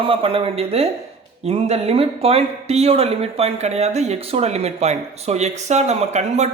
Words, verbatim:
நம்ம பண்ண வேண்டியது இந்த லிமிட் பாயிண்ட் டீயோட லிமிட் பாயிண்ட் கிடையாது, எக்ஸோட லிமிட் பாயிண்ட். ஸோ எக்ஸாக நம்ம கன்வெர்ட்